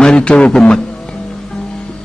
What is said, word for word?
mari teewa ko mag